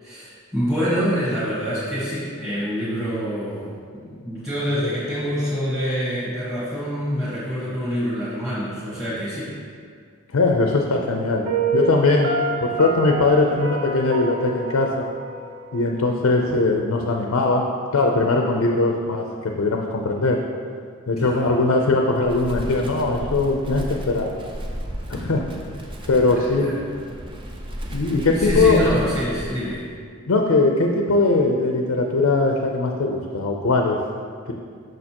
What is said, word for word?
Bueno, eh, la verdad es que sí, eh, un libro... Yo desde que tengo uso de, de razón me recuerdo con un libro en las manos, o sea que sí. Eh, Eso está genial. Yo también, por suerte mi padre tenía una pequeña biblioteca en casa y entonces eh, nos animaba, claro, primero con libros más que pudiéramos comprender. De hecho, Claro. algunas veces iba a coger algunos y me decía, no, esto tienes que esperar. Pero sí. ¿Y y qué Sí, sí, no, tipo, sí, sí, dime. no, qué, qué tipo de, de literatura es la que más te gusta o cuáles?